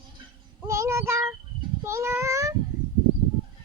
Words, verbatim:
నేను